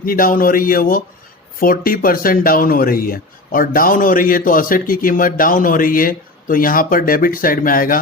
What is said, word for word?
कितनी डाउन हो रही है, वो फोर्टी परसेंट डाउन हो रही है। और डाउन हो रही है तो असेट की कीमत डाउन हो रही है, तो यहाँ पर डेबिट साइड में आएगा।